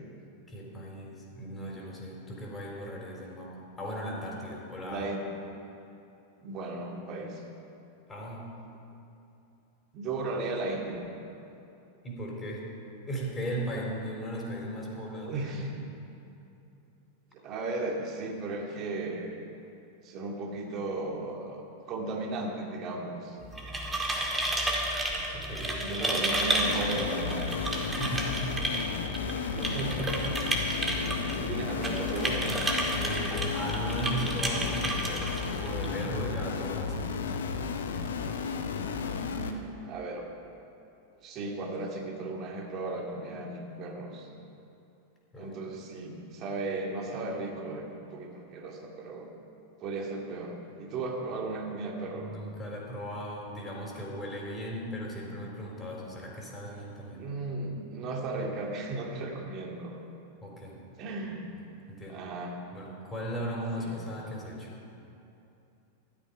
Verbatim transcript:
¿Qué país? No, yo no sé. ¿Tú qué país borrarías del mapa? Ah, bueno, la Antártida. O la... La In- bueno, no, un país. Ah, Yo borraría la India. ¿y por qué? Es que es el país, uno de los países más poblados del mundo. A ver, sí, pero es que son un poquito contaminantes, digamos. Ok, yo Pero bueno, no me importa la verdad. ¿Tú tienes alguna otra pregunta? eh, ¿alguna vez has visto como el perro, el gato o así? A ver, sí, cuando era chiquito alguna vez he probado la comida de mis perros. Pero, Entonces sí, sabe, no sabe rico, es un poquito asquerosa, pero podría ser peor. ¿Y tú has probado alguna comida de perro? nunca la he probado, digamos que huele bien, pero siempre me he preguntado eso, ¿será que sabe bien también? Mm, no está rica, no te recomiendo. Ok, entiendo. Ajá, Bueno, ¿cuál es la broma más sí. pesada que has hecho?